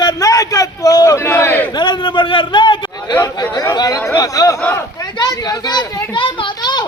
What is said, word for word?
నాయకత్వం నరేంద్ర మోడీ గారి నాయకత్వం